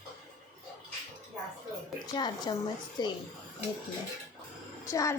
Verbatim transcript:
चार चम्मच तेल घेतले. चार